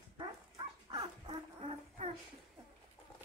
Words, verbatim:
(no speech)